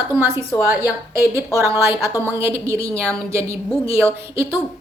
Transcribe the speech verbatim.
satu mahasiswa yang edit orang lain atau mengedit dirinya menjadi bugil itu